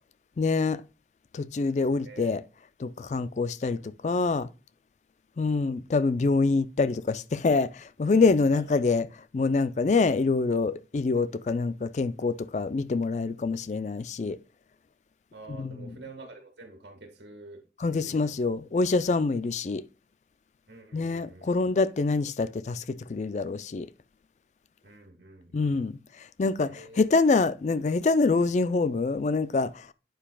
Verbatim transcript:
ね、途中で降りてどっか観光したりとか、うん、多分病院行ったりとかして、船の中でもうなんかね、いろいろ医療とかなんか健康とか見てもらえるかもしれないし、うああ、でもん、船の中でも全部完結完結しまできる。すよ。お医者さんもいるし、うんうんね、転んだって何したって助けてくれるだろうし、うんうんうんうん。うん。なんか下手な、なんか下手な老人ホームもなんか